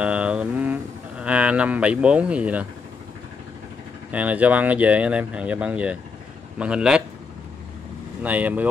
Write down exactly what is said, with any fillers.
A năm bảy bốn hay gì nè. Hàng này cho băng nó về nha anh em, hàng cho băng về. Màn hình led này mười bốn